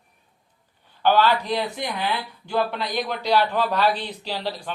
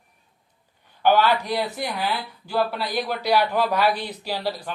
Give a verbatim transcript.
अब आठ ऐसे हैं जो अपना एक बटे आठवां भाग ही इसके अंदर